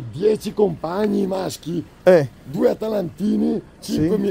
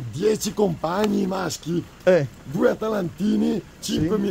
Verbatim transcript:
dieci compagni maschi, eh. due atalantini, cinque sì.